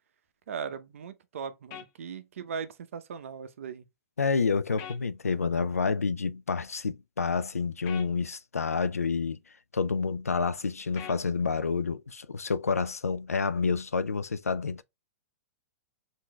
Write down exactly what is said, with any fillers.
Cara, muito top, mano. Que, que vibe sensacional essa daí. É, e é o que eu comentei, mano, a vibe de participar, assim, de um estádio e todo mundo tá lá assistindo, fazendo barulho, o s- o seu coração é a mil só de você estar dentro.